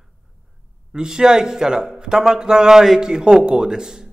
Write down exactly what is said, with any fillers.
西谷駅から二俣川駅方向です。